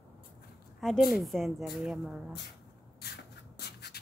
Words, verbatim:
هذا الزنزر يا مرة.